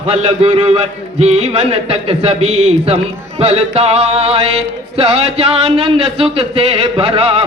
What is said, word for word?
फल गुरुवर जीवन तक सभी संफलताए, सहजानंद सुख से भरा